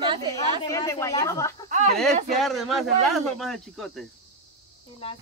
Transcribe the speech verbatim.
más el, el de guayaba. ¿Crees que arde más el lazo o más el chicote? El lazo.